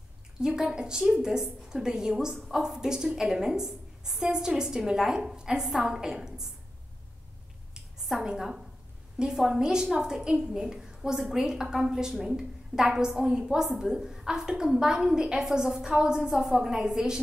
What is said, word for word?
You can achieve this through the use of digital elements, sensory stimuli, and sound elements. Summing up, the formation of the Internet was a great accomplishment that was only possible after combining the efforts of thousands of organizations